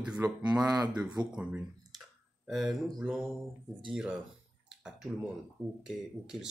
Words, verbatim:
Développement de vos communes. Euh, nous voulons dire à tout le monde où qu'il